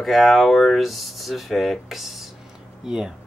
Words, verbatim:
Hours to fix. Yeah.